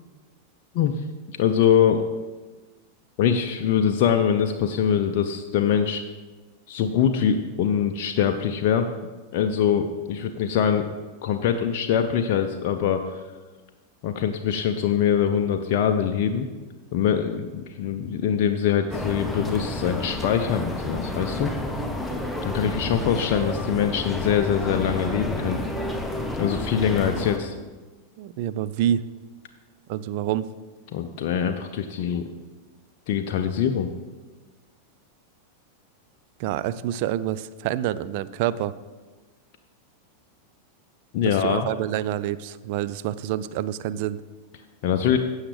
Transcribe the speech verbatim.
Hm. Also, ich würde sagen, wenn das passieren würde, dass der Mensch so gut wie unsterblich wäre. Also, ich würde nicht sagen komplett unsterblich, als, aber man könnte bestimmt so mehrere hundert Jahre leben, indem sie halt so ihr Bewusstsein speichern und sowas, weißt du? Dann kann ich mir schon vorstellen, dass die Menschen sehr, sehr, sehr lange leben könnten. Also viel länger als jetzt. Ja, aber wie? Also warum? Und äh, einfach durch die Digitalisierung. Ja, es muss ja irgendwas verändern an deinem Körper, dass du auf Ja, einmal länger lebst, weil das macht ja sonst anders keinen Sinn. ja, natürlich.